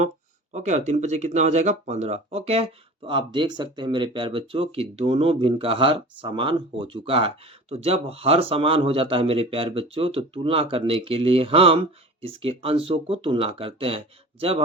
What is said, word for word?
Okay, और तीन पचे कितना हो जाएगा पंद्रह। ओके, तो आप देख सकते हैं मेरे प्यारे बच्चों कि दोनों भिन्न का हर समान हो चुका है। तो जब हर समान हो जाता है मेरे प्यारे बच्चों, तो तुलना करने के लिए हम इसके अंशों को तुलना करते हैं। जब